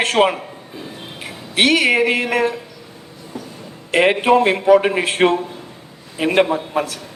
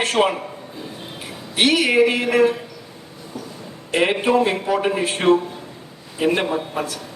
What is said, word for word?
Issue ആണ്. ഈ ഏരിയയില് ഏറ്റവും ഇമ്പോർട്ടന്റ് ഇഷ്യൂ എന്റെ മനസ്സിൽ